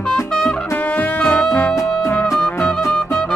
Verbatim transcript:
(no speech)